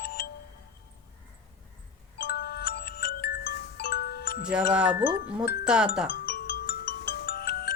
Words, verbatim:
జవాబు ముత్తాత.